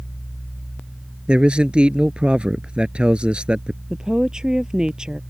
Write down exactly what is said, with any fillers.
There is indeed no proverb that tells us that the, the poetry of nature